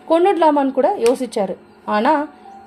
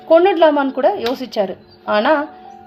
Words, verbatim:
கொன்னுடலாமான்னு கூட யோசிச்சாரு. ஆனா